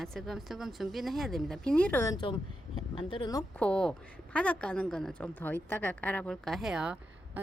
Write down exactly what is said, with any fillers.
슬금슬금 준비는 해야 됩니다. 비닐은 좀 만들어 놓고 바닥 까는 거는 좀 더 이따가 깔아볼까 해요.